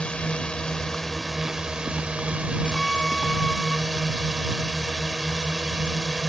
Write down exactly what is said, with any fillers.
(no speech)